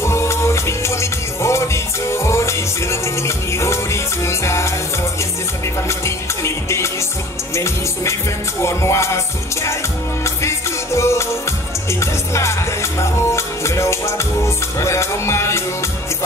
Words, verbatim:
Holy, holy, so holy, so holy, holy, so nice. So yes, yes, I'm even looking to the days. Many so many friends who are no one so child. Feels good though. It just like my own. But I don't want those, but I don't mind you.